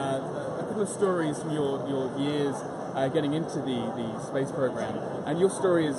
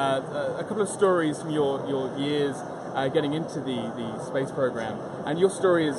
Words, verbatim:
Uh, a couple of stories from your, your years uh, getting into the, the space program, and your story is